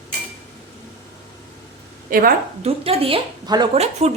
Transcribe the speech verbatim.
এবার দুধটা দিয়ে ভালো করে ফুটবে।